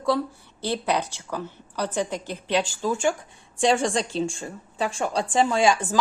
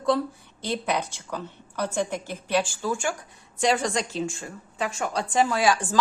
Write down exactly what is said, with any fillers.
і перчиком. Оце таких п'ять штучок. Це вже закінчую. Так що оце моя